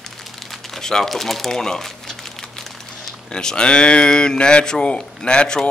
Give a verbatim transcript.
That's how I put my corn up. And its own natural, natural